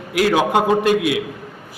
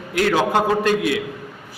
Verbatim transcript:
এই রক্ষা করতে গিয়ে